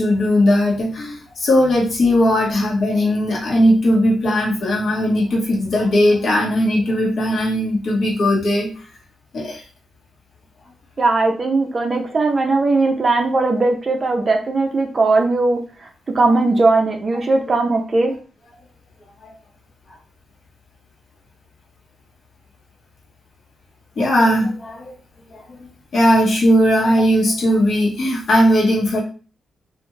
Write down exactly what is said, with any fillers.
to do that. So let's see what happening. I need to be planned. For, I need to fix the date and I need to be planned. I need to be go there. Yeah, I think uh, next time whenever we will plan for a big trip, I would definitely call you to come and join it. You should come, okay? Yeah, yeah, sure. I used to be. I'm waiting for